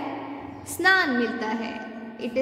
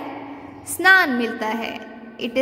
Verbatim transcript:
स्नान मिलता है।